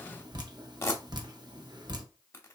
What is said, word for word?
(no speech)